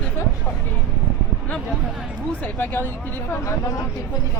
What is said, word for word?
Téléphone ? Non, vous, vous savez pas garder les téléphones ? Ah non, non, le téléphone il est